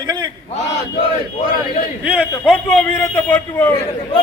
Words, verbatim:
வீரத்தை போற்றுவோம் வீரத்தை போற்றுவோம்